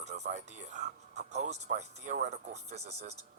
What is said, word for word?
of idea proposed by theoretical physicist